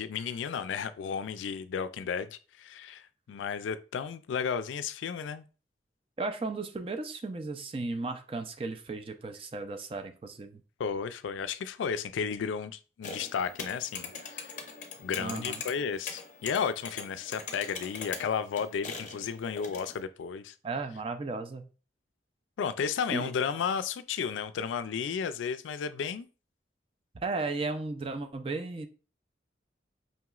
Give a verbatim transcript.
Menininho não, né? O homem de The Walking Dead. Mas é tão legalzinho esse filme, né? Eu acho que foi um dos primeiros filmes, assim, marcantes que ele fez depois que saiu da série, inclusive. Foi, foi. Acho que foi, assim, que ele criou um, um destaque, né? Assim, grande Aham. foi esse. E é ótimo o filme, né? Você se apega ali, aquela avó dele que inclusive ganhou o Oscar depois. É, maravilhosa. Pronto, esse também é um E drama sutil, né? Um drama ali, às vezes, mas é bem. é, e é um drama bem